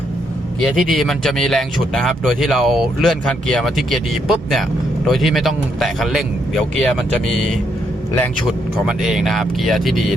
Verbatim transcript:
เกียร์ที่ดีมันจะมีแรงฉุดนะครับโดยที่เราเลื่อนคันเกียร์มาที่เกียร์ดีปุ๊บเนี่ยโดยที่ไม่ต้องแตะคันเร่งเดี๋ยวเกียร์มันจะมีแรงฉุดของมันเองนะครับเกียร์ที่ดี